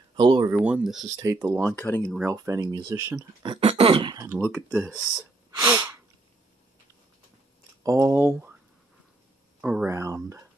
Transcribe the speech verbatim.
Hello everyone, this is Tate the lawn cutting and rail fanning musician, and look at this. All around